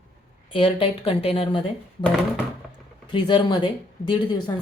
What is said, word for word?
airtight कंटेनरमध्ये भरून फ्रीजरमध्ये दीड दिवसांसाठी